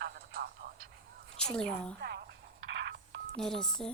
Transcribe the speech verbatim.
Açılıyor. Neresi?